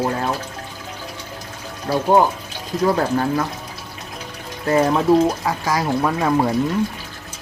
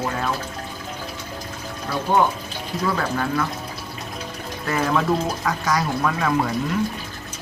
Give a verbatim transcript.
แล้วเราก็คิดว่าแบบนั้นเนาะแต่มาดูอาการของมันนะเหมือน